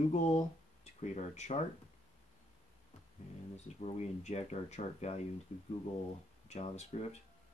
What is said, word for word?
Google to create our chart. And this is where we inject our chart value into the Google JavaScript.